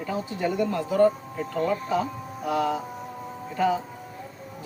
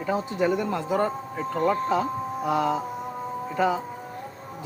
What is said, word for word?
এটা হচ্ছে জেলেদের মাছ ধরার এই ট্রলারটা, এটা